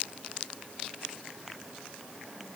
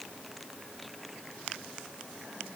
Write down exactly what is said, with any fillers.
(no speech)